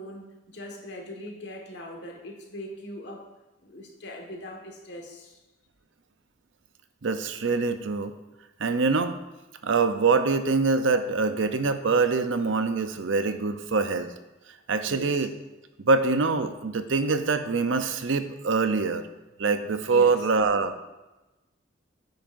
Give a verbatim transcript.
tone just gradually get louder. It's wake you up st- without stress. That's really true. And you know, uh, what do you think is that uh, getting up early in the morning is very good for health? Yes. Actually, but you know, the thing is that we must sleep earlier, like before. Yes. Uh,